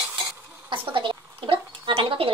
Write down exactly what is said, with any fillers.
పసుపు కొద్దిగా. ఇప్పుడు ఆ కందిపప్పు